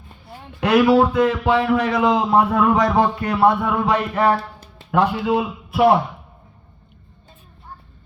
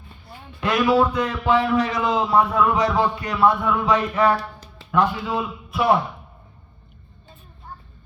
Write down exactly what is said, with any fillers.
এই মুহূর্তে পয়েন্ট হয়ে গেল মাজহারুল ভাইয়ের পক্ষে। মাজহারুল ভাই এক, রাশিদুল ছয়।